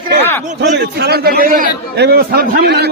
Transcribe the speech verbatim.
সালাম